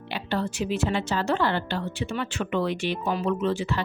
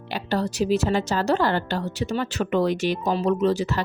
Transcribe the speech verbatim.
একটা হচ্ছে বিছানার চাদর আর একটা হচ্ছে তোমার ছোট ওই যে কম্বলগুলো যে থাকে